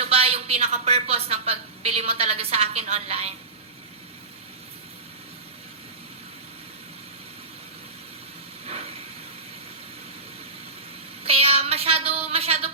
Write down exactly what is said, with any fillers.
Ano ba yung pinaka-purpose ng pagbili mo talaga sa akin online? Kaya masyado, masyado